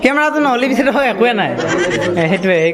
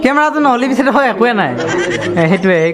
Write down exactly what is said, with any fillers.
কেমেৰাটো নহ'লে পিছত একোৱে নাই সেইটোৱে।